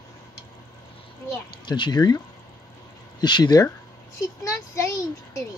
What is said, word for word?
Yeah. Can she hear you? Is she there? She's not saying anything.